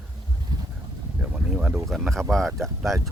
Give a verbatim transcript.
เดี๋ยววันนี้มาดูกันนะครับว่าจะได้